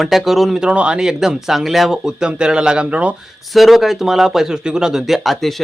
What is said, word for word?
Contact करून मित्रांनो आणि एकदम चांगल्या व उत्तम तऱ्हेला लागा मित्रांनो. सर्व काही तुम्हाला पैसे गोष्टीकडून ते अतिशय